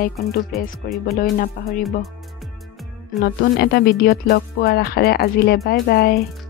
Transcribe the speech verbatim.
আইকনটো press কৰিবলৈ নাপাহৰিব। নতুন এটা ভিডিঅ'ত লগ পোৱাৰ আশাৰে আজিলে বাই বাই।